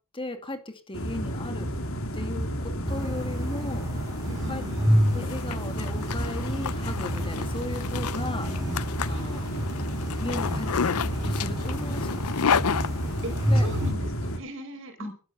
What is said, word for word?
て帰ってきて家にあるっていうことよりも、帰って笑顔でお帰り、ハグみたいなそういう方が、あの、家に帰ってほっとすると思います。え、そうでなんですかね。あ